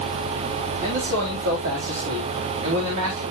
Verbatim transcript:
And the Sony fell fast asleep, and when the master